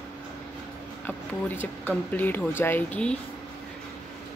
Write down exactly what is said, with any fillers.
अब पूरी जब कंप्लीट हो जाएगी